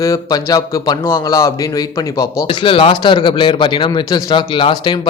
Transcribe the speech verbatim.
பஞ்சாப்க்கு பண்ணுவாங்களா அப்படின்னு வெயிட் பண்ணி பார்ப்போம். லிஸ்ட்ல லாஸ்டா இருக்க பிளேயர் பாத்தீங்கன்னா மிச்சல் ஸ்டார்க். Last time